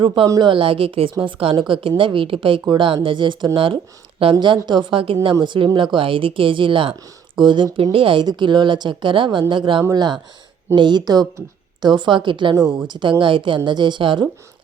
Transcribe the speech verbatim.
రూపంలో అలాగే క్రిస్మస్ కానుక కింద వీటిపై కూడా అందజేస్తున్నారు. రంజాన్ తోఫా కింద ముస్లింలకు ఐదు కేజీల గోధుమ పిండి, ఐదు కిలోల చక్కెర, వంద గ్రాముల నెయ్యితో తోఫా కిట్లను ఉచితంగా అయితే అందజేశారు.